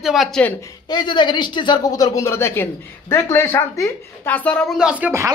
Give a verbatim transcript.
দেখতে পাচ্ছেন এই যে দেখেন স্ট্রেচার কবুতর বন্ধুরা দেখেন দেখলে শান্তি। তাছাড়া বন্ধু আজকে ভালো